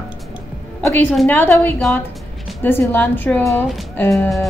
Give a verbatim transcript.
Okay, so now that we got the cilantro uh,